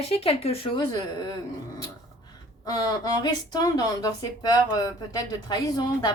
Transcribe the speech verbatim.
quelque chose euh, en, en restant dans, dans ces peurs euh, peut-être de trahison,